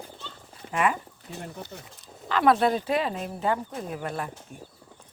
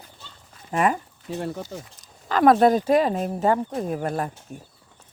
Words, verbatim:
হ্যাঁ দিবেন কত? আমার দ্বারা ঠেয়া নেই, দাম করি বেলা কি